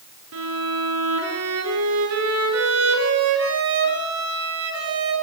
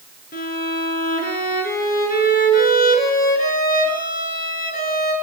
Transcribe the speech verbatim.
(no speech)